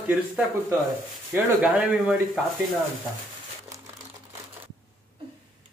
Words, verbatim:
ಕಿರಿಸ್ತಾ ಕೂತವ್ರೆ. ಹೇಳು ಗಾನವಿ ಮಾಡಿ ಕಾಫಿನ ಅಂತ.